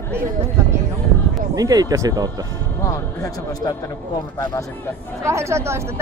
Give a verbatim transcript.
Minkä ikäisiä te olette? Mä oon yhdeksäntoista täyttänyt kolme päivää sitten. kahdeksantoista